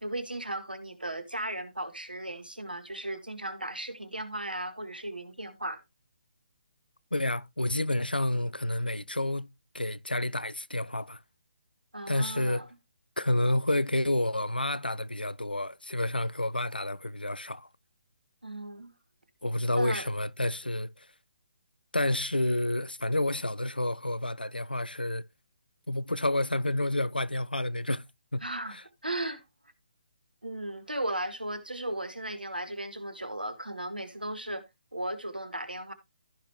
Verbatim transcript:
你会经常和你的家人保持联系吗？就是经常打视频电话呀，或者是语音电话？会啊，我基本上可能每周给家里打一次电话吧，但是啊，可能会给我妈打的比较多，基本上给我爸打的会比较少。嗯，我不知道为什那么，但是但是反正我小的时候和我爸打电话是不不不超过三分钟就要挂电话的那种。嗯，对我来说，就是我现在已经来这边这么久了，可能每次都是我主动打电话。